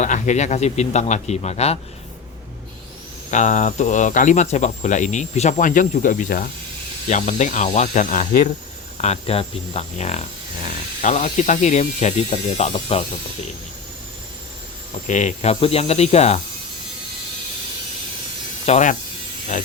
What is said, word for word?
akhirnya kasih bintang lagi. Maka uh, tuh, kalimat sepak bola ini bisa panjang juga bisa, yang penting awal dan akhir ada bintangnya. Nah, kalau kita kirim jadi tercetak tebal seperti ini. Oke, gabut yang ketiga, coret.